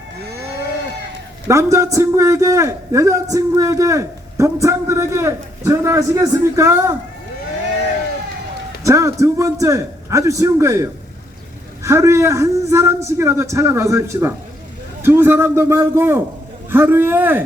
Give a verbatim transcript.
남자친구에게, 여자친구에게, 동창들에게 전화하시겠습니까? 자, 두 번째, 아주 쉬운 거예요. 하루에 한 사람씩이라도 찾아 나섭시다. 두 사람도 말고 하루에